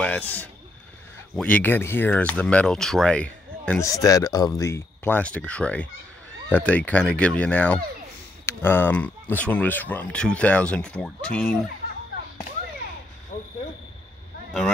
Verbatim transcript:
What you get here is the metal tray instead of the plastic tray that they kind of give you now. Um, this one was from two thousand fourteen.